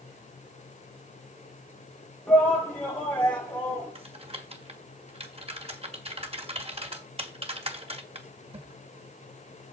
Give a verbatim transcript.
Drop me a heart, asshole.